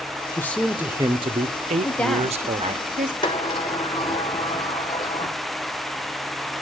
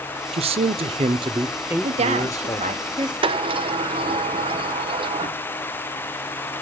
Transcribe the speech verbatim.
She seemed to him to be My eight dad, years she said. old. His